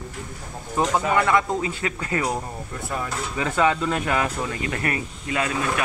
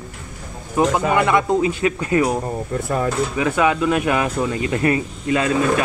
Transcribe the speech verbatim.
So pag mga naka two inch hip kayo, oh, persado. Persado na siya. So nakita niyo yung ilalim ng